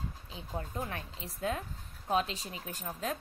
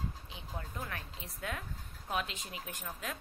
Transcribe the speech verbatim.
equal to nine is the Cartesian equation of the